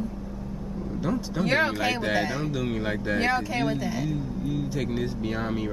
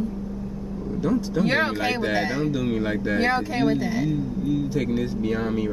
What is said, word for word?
Don't don't You're do me okay like that. that. Don't do me like that. You're okay you, with that. You, you taking this beyond me.